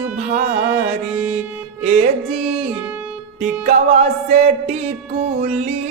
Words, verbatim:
भारी ए जी टिकवा से टिकुली।